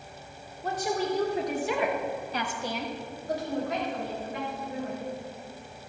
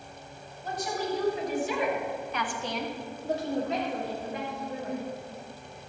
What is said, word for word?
"What shall we do for dessert?" asked Anne, looking regretfully at the wreck and ruin.